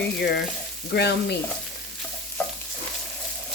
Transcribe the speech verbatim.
your ground meat.